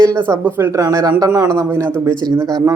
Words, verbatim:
Sub ഫിൽറ്ററാണ്, രണ്ടെണ്ണമാണ് നമ്മൾ ഇതിനകത്ത് ഉപയോഗിച്ചിരിക്കുന്നത്. കാരണം